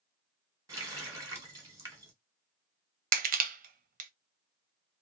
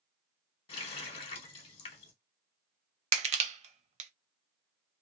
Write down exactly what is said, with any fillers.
(no speech)